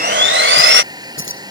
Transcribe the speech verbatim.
(no speech)